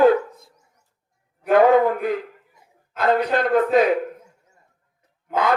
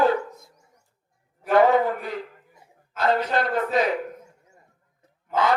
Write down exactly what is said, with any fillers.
గౌరవం ఉంది అనే విషయానికి వస్తే